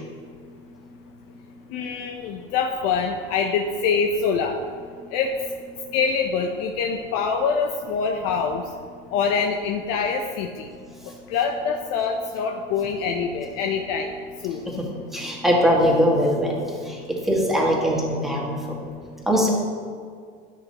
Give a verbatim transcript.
Hmm, tough one. I did say solar. It's scalable. You can power a small house or an entire city. Plus, the sun's not going anywhere anytime soon. I'd probably go with wind. It feels elegant and powerful. Also,